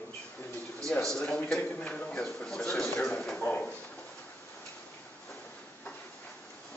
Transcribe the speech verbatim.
Yes, can we take a minute off? Yes,